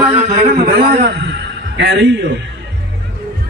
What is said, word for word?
Carry yo.